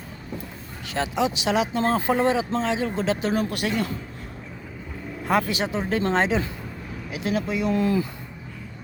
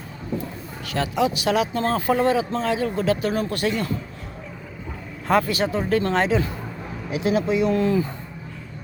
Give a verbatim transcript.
Shout out sa lahat ng mga follower at mga idol. Good afternoon po sa inyo. Happy Saturday mga idol. Ito na po yung